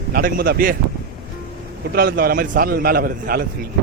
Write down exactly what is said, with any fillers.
நடக்கும்போது அப்படியே குற்றாலத்தில் வர மாதிரி சாரல் மேலே வருது ஆழ தண்ணி.